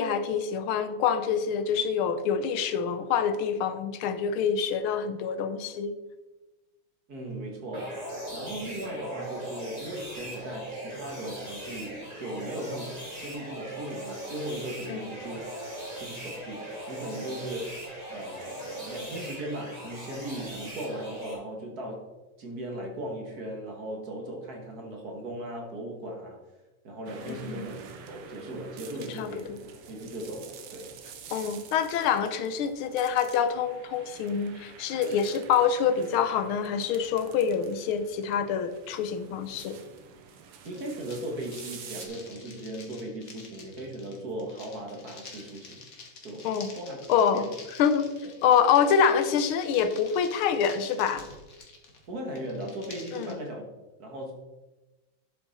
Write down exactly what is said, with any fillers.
还挺喜欢逛这些就是有有历史文化的地方，感觉可以学到很多东西。嗯，没错。然后另外的话就是因为柬埔寨其他的城市就没有这么经济这么出名嘛，因为就是可以去就是手续，你可能就是呃两天时间吧，你先预预购，然后然后就到金边来逛一圈，然后走走看一看他们的皇宫啊、博物馆啊，然后两天时间结束了，结束了差不多，一次就走了，对。嗯，那这两个城市之间，它交通通行是也是包车比较好呢，还是说会有一些其他的出行方式？你可以选择坐飞机，两个城市之间坐飞机出行，也可以选择坐豪华的巴士出行。哦哦哦哦，这两个其实也不会太远，是吧？不会太远的，坐飞机半个小时，嗯、然后